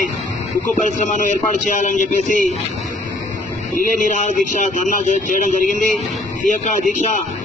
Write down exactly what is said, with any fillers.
ఉక్కు పరిశ్రమను ఏర్పాటు చేయాలని చెప్పేసి రిలే నిరాహార దీక్ష ధర్నా చేయడం జరిగింది. ఈ యొక్క దీక్ష